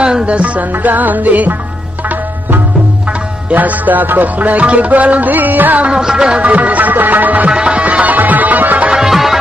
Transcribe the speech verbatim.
د سندان دی یا ستا پخله کې ګل دی یا مخ د ګلستان